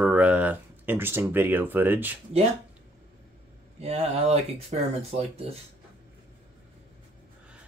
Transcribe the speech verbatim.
for uh, interesting video footage. Yeah. Yeah, I like experiments like this.